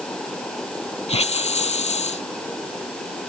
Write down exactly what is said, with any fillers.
Yes.